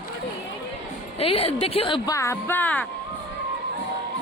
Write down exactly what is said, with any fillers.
এই দেখি বাবা